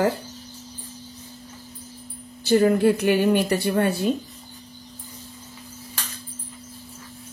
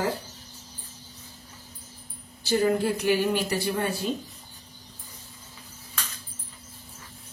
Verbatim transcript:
चिरून घेतलेली मेथीची भाजी,